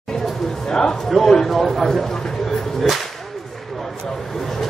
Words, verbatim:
Yeah? No, you know, I